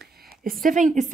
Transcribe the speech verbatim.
ال سبعة